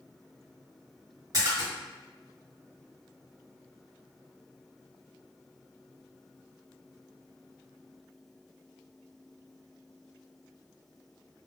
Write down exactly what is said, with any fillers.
(no speech)